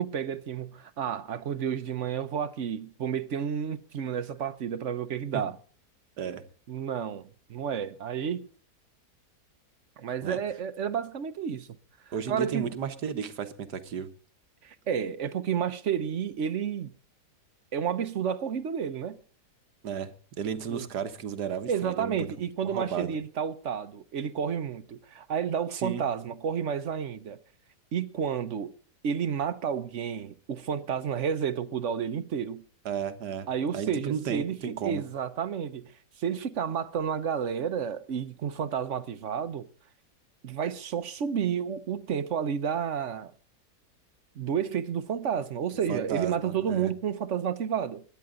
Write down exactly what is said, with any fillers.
pega time. Ah, acordei hoje de manhã, eu vou aqui, vou meter um time nessa partida pra ver o que que dá. É, Não, não é. Aí, mas é, é. é, é basicamente isso. Hoje em dia Agora, tem muito tipo, Mastery que faz pentakill. é, é porque Mastery, ele é um absurdo a corrida dele, né? Né? Ele entra nos caras e fica invulnerável e foi. Ele é um Exatamente. E boneco quando o Machete roubado. ele tá ultado, ele corre muito. Aí ele dá o Sim, fantasma, corre mais ainda. E quando ele mata alguém, o fantasma reseta o cooldown dele inteiro. é, é. Aí, ou Aí, tipo, seja, não se tem, ele não tem fi... como. Exatamente. Se ele ficar matando a galera e com o fantasma ativado, vai só subir o, o tempo ali da do efeito do fantasma. Ou O seja, ele mata fantasma, todo mundo é. com o fantasma ativado.